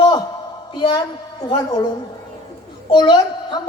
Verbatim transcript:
Oh, pian Tuhan ulun. Ulun